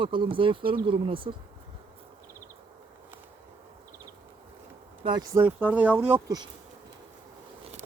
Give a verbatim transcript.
Bakalım zayıfların durumu nasıl? Belki zayıflarda yavru yoktur.